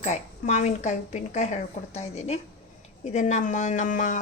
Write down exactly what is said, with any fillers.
ಕಾಯಿ ಮಾವಿನಕಾಯಿ ಉಪ್ಪಿನಕಾಯಿ ಹೇಳ್ಕೊಡ್ತಾ ಇದ್ದೀನಿ. ಇದನ್ನು ನಮ್ಮ ನಮ್ಮ